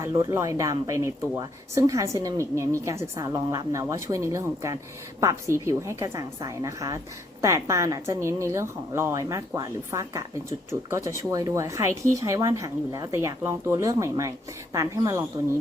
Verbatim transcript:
ลดรอยดำไปในตัวซึ่งทานเซรามิกเนี่ยมีการศึกษารองรับนะว่าช่วยในเรื่องของการปรับสีผิวให้กระจ่างใสนะคะแต่ตาลจะเน้นในเรื่องของรอยมากกว่าหรือฝ้ากระเป็นจุดๆก็จะช่วยด้วยใครที่ใช้ว่านหางอยู่แล้วแต่อยากลองตัวเลือกใหม่ๆตาลให้มาลองตัวนี้